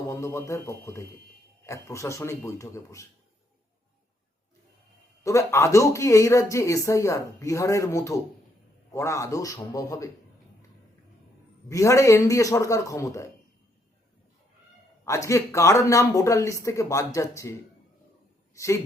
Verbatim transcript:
বন্দ্যোপাধ্যায়ের পক্ষ থেকে এক প্রশাসনিক বৈঠকে বসে। তবে আদৌ কি এই রাজ্যে এসআইআর বিহারের মতো করা আদৌ সম্ভব হবে? বিহারে এনডিএ সরকার ক্ষমতায়, আজকে কার নাম ভোটার লিস্ট থেকে বাদ যাচ্ছে সেই